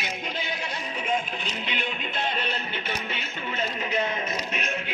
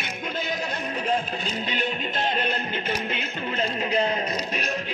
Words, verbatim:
నింగిలోని తారలన్నీ తొంగి చూడంగా